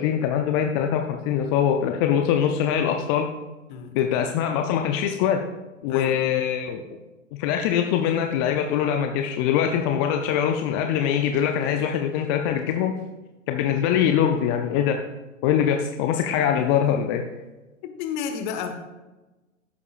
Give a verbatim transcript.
كان عنده باين تلاتة وخمسين اصابه، وفي الاخر وصل نص نهائي الابطال ب- مم. باسماء اصلا ما كانش فيه سكواد و... ايوه. وفي الاخر يطلب منك اللعيبه تقول له لا ما تجيبش. ودلوقتي انت مجرد تشابي الونسو من قبل ما يجي بيقول لك انا عايز واحد واثنين ثلاثه بتجيبهم. كان بالنسبه لي لغز، يعني ايه ده؟ هو ايه اللي بيحصل؟ هو ماسك حاجه على الاداره ولا ايه؟ ابن النادي بقى.